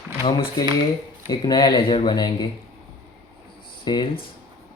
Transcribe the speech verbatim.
हम उसके लिए एक नया लेजर बनाएंगे, सेल्स